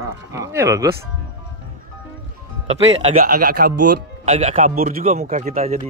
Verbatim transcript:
Ya bagus. Tapi agak agak kabur, agak kabur juga muka kita jadi.